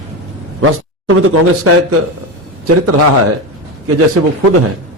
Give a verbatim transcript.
वास्तव में तो कांग्रेस का एक चरित्र रहा है कि जैसे वो खुद हैं